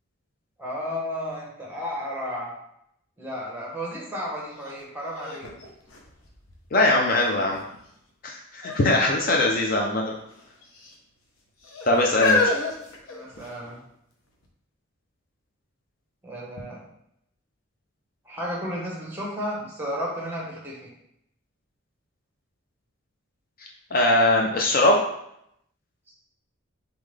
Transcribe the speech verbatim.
اه انت اقرع. لا لا، فوازير صعبة دي، طيب حرام عليك. لا يا عم، حلو يا عم. حاسسها لذيذة عامة. طب اسأل انت. مثلا آه، حاجة كل الناس بتشوفها بس لو قربت منها بتختفي. آم، السراب.